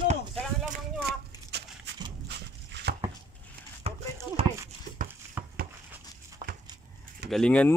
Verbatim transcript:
No, isa lang lamang nyo ha. Galingan mo.